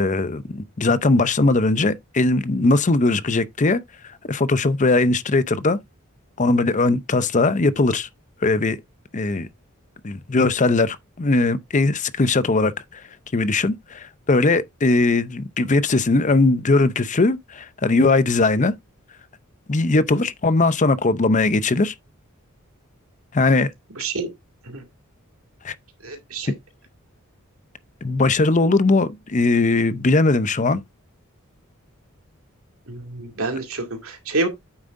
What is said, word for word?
Ee, zaten başlamadan önce el nasıl gözükecek diye e, Photoshop veya Illustrator'da onun böyle ön taslağı yapılır. Böyle bir e, görseller e, screenshot olarak gibi düşün. Böyle e, bir web sitesinin ön görüntüsü, yani U I dizaynı bir yapılır. Ondan sonra kodlamaya geçilir. Yani Bu şey, şey başarılı olur mu e, bilemedim şu an. ben de çok şey